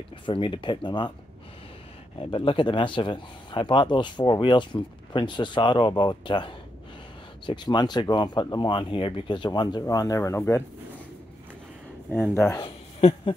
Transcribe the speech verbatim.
for me to pick them up. Uh, but look at the mess of it. I bought those four wheels from Princess Auto about uh, six months ago and put them on here because the ones that were on there were no good. And uh,